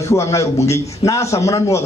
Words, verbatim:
Shuanga Bungi, Nasa Manu